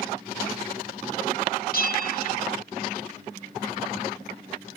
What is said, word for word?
(no speech)